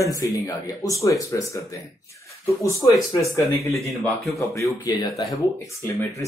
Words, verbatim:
Feeling आ गया, उसको express करते हैं। तो उसको एक्सप्रेस करने के लिए जिन वाक्यों का प्रयोग किया जाता है वो एक्सक्लेमेटरी